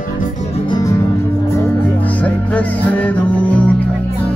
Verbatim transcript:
sempre seduta